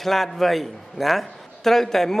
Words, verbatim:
khát vây ná trâu tại